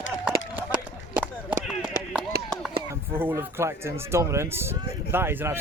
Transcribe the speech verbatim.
And for all of Clacton's dominance, that is an absolute